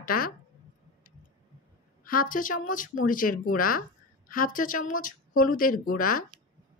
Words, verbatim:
আটা, হাফ চা চামচ মরিচের গুঁড়া, হাফ চা চামচ হলুদের গুঁড়া,